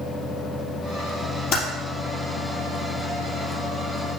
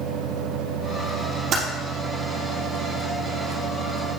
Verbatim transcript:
(no speech)